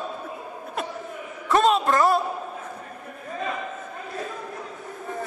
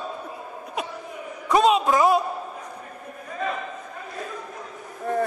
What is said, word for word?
Come on, bro.